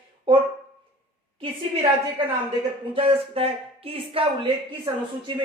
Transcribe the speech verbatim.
और किसी भी राज्य का नाम देकर पूछा जा सकता है कि इसका उल्लेख किस अनुसूची में